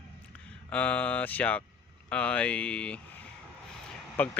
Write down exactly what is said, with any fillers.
uh, shock ay pagka